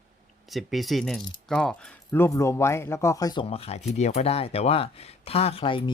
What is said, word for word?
สิบปีสี่สิบเอ็ดก็รวบรวมไว้แล้วก็ค่อยส่งมาขายทีเดียวก็ได้แต่ว่าถ้าใครมี